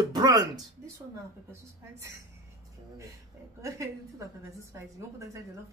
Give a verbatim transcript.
The brand. This one now, pepper so spicy. It's not pepper so spicy. You won't put inside the